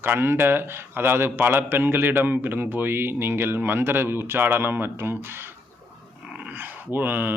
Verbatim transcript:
கண்ட அதாவது பல பெண்களிடம் இருந்து போய் நீங்கள் மந்திர உச்சாடனம் மற்றும்